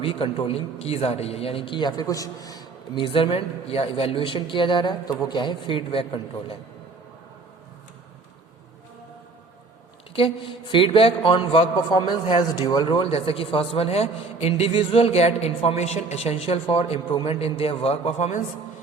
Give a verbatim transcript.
भी कंट्रोलिंग की जा रही है, यानी कि या फिर कुछ मेजरमेंट या इवैल्यूएशन किया जा रहा है, तो वो क्या है, फीडबैक कंट्रोल है। ठीक है, feedback on work performance has dual role, जैसे कि फर्स्ट वन है individual get information essential for improvement in their work performance,